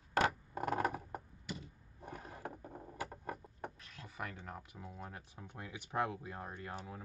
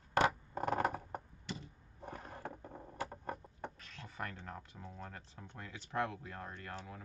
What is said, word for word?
I'll find an optimal one at some point. It's probably already on one of